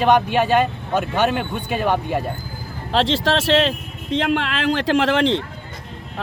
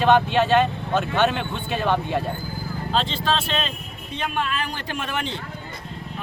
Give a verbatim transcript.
जवाब दिया जाए और घर में घुस के जवाब दिया जाए। और जिस तरह से पीएम आए हुए थे मधुबनी,